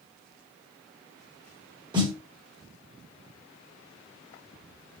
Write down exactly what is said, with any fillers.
(no speech)